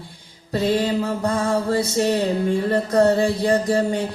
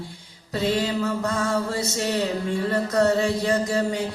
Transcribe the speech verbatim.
प्रेम भाव से मिलकर जग में